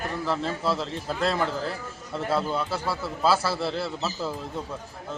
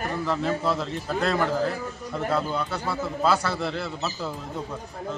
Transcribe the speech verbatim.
ನೇಮಕ ಆದವರಿಗೆ ಕಡ್ಡಾಯ ಮಾಡಿದ್ದಾರೆ. ಅದಕ್ಕೆ ಅದು ಅಕಸ್ಮಾತ್ ಅದು ಪಾಸ್ ಆಗದರೆ ಅದು ಮತ್ತು ಇದು